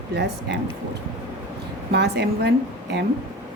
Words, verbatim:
plus m four. Mass m one, m